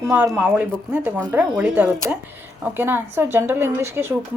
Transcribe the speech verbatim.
ಶಿವಕುಮಾರ್ ಮಾವಳಿ ಬುಕ್ನೇ ತೊಗೊಂಡ್ರೆ ಒಳಿತಾಗುತ್ತೆ. ಓಕೆನಾ. So general ಇಂಗ್ಲೀಷ್ಗೆ Shivakumar